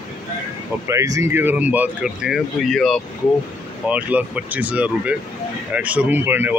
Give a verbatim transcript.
और प्राइसिंग की अगर हम बात करते हैं तो ये आपको पाँच लाख पच्चीस हज़ार रुपये एक्स्ट्रा रूम पड़ने वाला